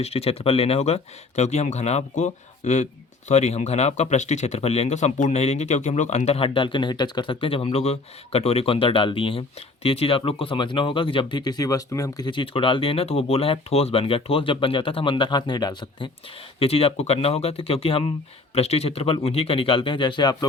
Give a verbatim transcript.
पृष्ठीय क्षेत्रफल लेना होगा, क्योंकि हम घनाभ को सॉरी हम घनाभ का पृष्ठीय क्षेत्रफल लेंगे, संपूर्ण नहीं लेंगे, क्योंकि हम लोग अंदर हाथ डाल के नहीं टच कर सकते जब हम लोग कटोरे को अंदर डाल दिए हैं। तो ये चीज़ आप लोग को समझना होगा कि जब भी किसी वस्तु में हम किसी चीज़ को डाल दिए ना, तो वो बोला है ठोस बन गया, ठोस जब बन जाता है तो हम अंदर हाथ नहीं डाल सकते हैं। ये चीज़ आपको करना होगा, तो क्योंकि हम पृष्ठीय क्षेत्रफल उन्हीं का निकालते हैं, जैसे आप लोग